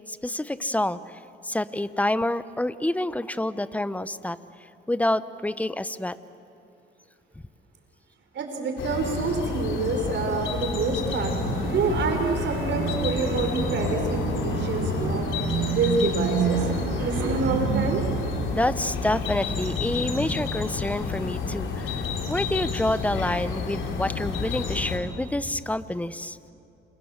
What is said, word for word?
specific song, set a timer, or even control the thermostat without breaking a sweat. It's become so serious uh, for the most part. Though I do sometimes worry about the privacy implications of these devices. Listening all the time? That's definitely a major concern for me too. Where do you draw the line with what you're willing to share with these companies?